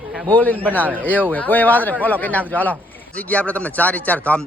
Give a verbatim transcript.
બોલીને બનાવે એવું હોય કોઈ વાત નહીં. ફોલો કરી નાખજો. હાલો જગ્યા આપણે તમને ચારે ચાર ધામ